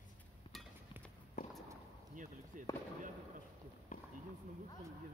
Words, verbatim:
Нет, Алексей, это тебя как раз единственным выходом,